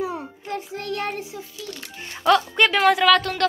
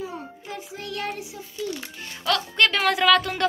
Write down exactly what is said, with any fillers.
No, forse ieri Sofì. Oh, qui abbiamo trovato un doppio